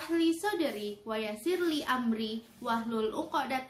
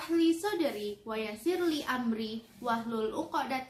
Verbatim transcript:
li sodri wa yassir li amri wahlul uqdatam